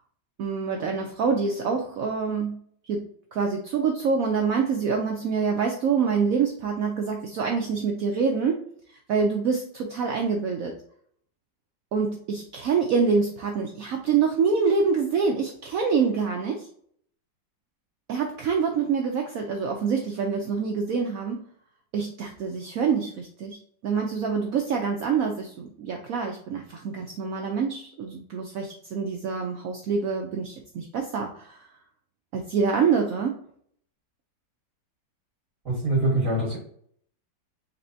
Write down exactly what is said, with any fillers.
Hm, mit einer Frau, die ist auch, ähm, hier quasi zugezogen und dann meinte sie irgendwann zu mir: „Ja, weißt du, mein Lebenspartner hat gesagt, ich soll eigentlich nicht mit dir reden, weil du bist total eingebildet.“ Und ich kenne ihren Lebenspartner nicht. Ich habe den noch nie im Leben gesehen. Ich kenne ihn gar nicht. Er hat kein Wort mit mir gewechselt, also offensichtlich, weil wir uns noch nie gesehen haben. Ich dachte, ich höre nicht richtig. Dann meinte sie so: „Aber du bist ja ganz anders.“ Ich so: „Ja klar, ich bin einfach 'n ganz normaler Mensch. Also, bloß weil ich jetzt in diesem Haus lebe, bin ich jetzt nicht besser als jeder andere.“ Was, ne, würde mich auch interessieren.